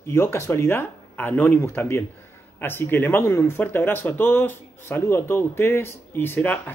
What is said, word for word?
Y oh casualidad, Anonymous también. Así que le mando un fuerte abrazo a todos, saludo a todos ustedes y será hasta